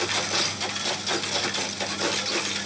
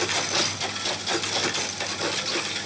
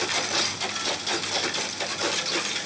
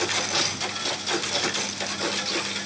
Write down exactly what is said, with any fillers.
(no speech)